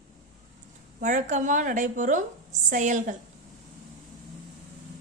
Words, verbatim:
வழக்கமாக நடைபெறும் செயல்கள்.